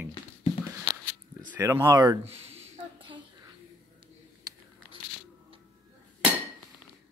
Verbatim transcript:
Just hit them hard.